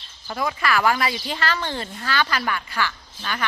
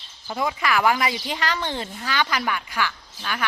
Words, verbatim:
ขอโทษค่ะวางนาอยู่ที่ ห้าหมื่นห้าพัน บาทค่ะนะคะ